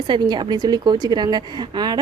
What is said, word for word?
பேசாதீங்க அப்படின்னு சொல்லி கோச்சிக்கிறாங்க. ஆட